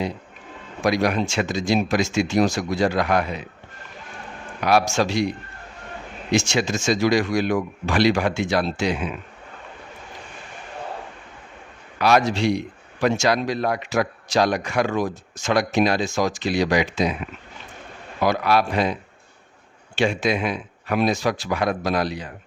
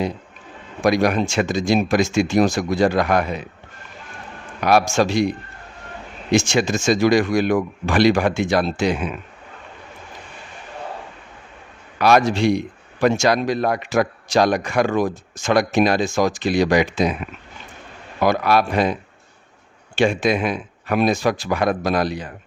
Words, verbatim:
परिवहन क्षेत्र जिन परिस्थितियों से गुजर रहा है, आप सभी इस क्षेत्र से जुड़े हुए लोग भली भांति जानते हैं। आज भी पंचानवे लाख ट्रक चालक हर रोज़ सड़क किनारे शौच के लिए बैठते हैं और आप हैं कहते हैं हमने स्वच्छ भारत बना लिया।